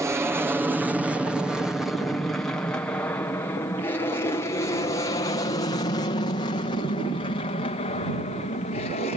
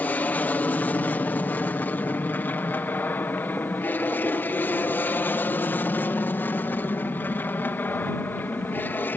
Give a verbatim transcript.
(no speech)